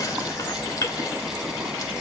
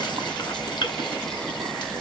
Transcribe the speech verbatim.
(no speech)